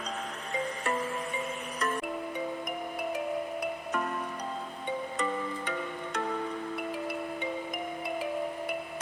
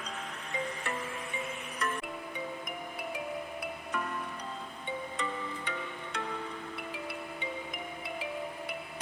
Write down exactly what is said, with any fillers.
(no speech)